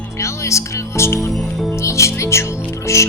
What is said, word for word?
Гуляла із кривого шторму, ніч не чула про що.